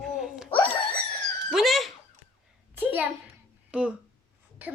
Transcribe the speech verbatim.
Bu ne? Çilem. Bu.